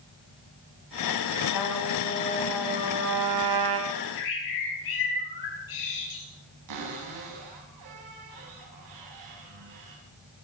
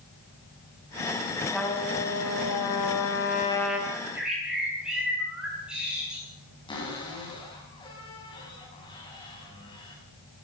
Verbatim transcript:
(no speech)